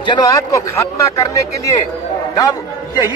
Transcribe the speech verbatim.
जनवाद को खात्मा करने के लिए तब यही